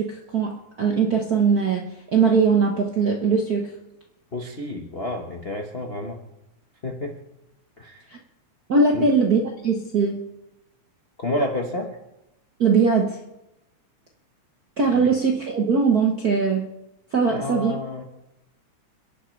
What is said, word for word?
Quand une personne euh, est mariée, on apporte le, le sucre. Aussi, waouh, intéressant, vraiment. On l'appelle le biad ici. Comment on appelle ça? Le biad. Car le sucre est blanc, donc euh, ça, ça vient. Ah,